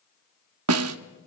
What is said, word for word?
(no speech)